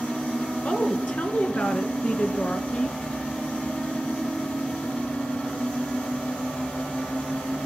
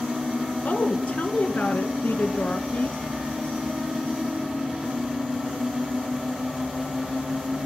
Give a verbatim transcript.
Oh, tell me about it, pleaded Dorothy.